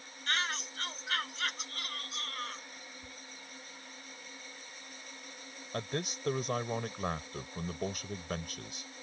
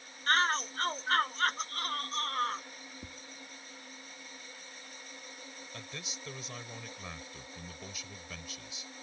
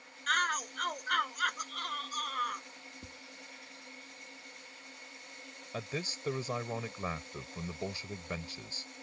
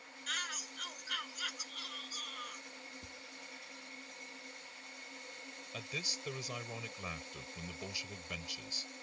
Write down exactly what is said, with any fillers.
Ow, ow, ow, ow, ow. At this there is ironic laughter from the Bolshevik benches.